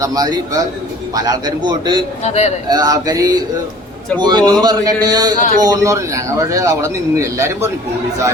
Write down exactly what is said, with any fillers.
അമ്മാതിരി ഇപ്പൊ പല ആൾക്കാരും പോയിട്ട് ആൾക്കാര് പോയെന്ന് പറഞ്ഞിട്ട് പോകുന്ന പറഞ്ഞു. ഞങ്ങൾ പക്ഷെ അവിടെ നിന്ന് എല്ലാരും പറഞ്ഞു പോലീസുകാർ